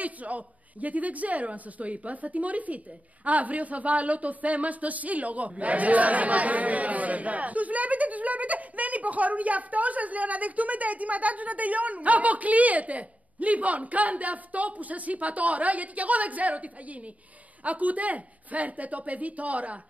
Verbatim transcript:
πίσω. Γιατί δεν ξέρω αν σας το είπα, θα τιμωρηθείτε. Αύριο θα βάλω το θέμα στο σύλλογο. Τους βλέπετε, τους βλέπετε, δεν υποχωρούν, γι' αυτό σας λέω να δεχτούμε τα αιτήματά τους να τελειώνουν. Αποκλείεται. Λοιπόν, κάντε αυτό που σας είπα τώρα, γιατί κι εγώ δεν ξέρω τι θα γίνει. Ακούτε, φέρτε το παιδί τώρα.